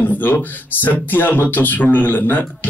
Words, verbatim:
ಸತ್ಯ ಮತ್ತು ಸುಳ್ಳುಗಳನ್ನ